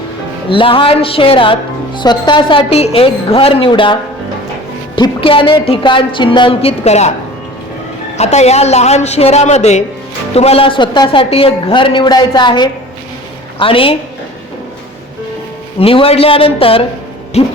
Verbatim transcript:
लहान शहरात स्वतःसाठी एक घर निवडा, ठिपक्याने ठिकाण चिन्हांकित करा. आता या लहान शहरामध्ये तुम्हाला स्वतःसाठी एक घर निवडायचं आहे आणि निवडल्यानंतर